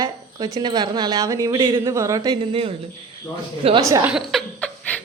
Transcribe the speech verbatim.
കൊച്ചിൻ്റെ പിറന്നാളെ അവൻ ഇവിടെ ഇരുന്ന് പൊറോട്ട ഇന്നേ ഉള്ളൂ. ദോശ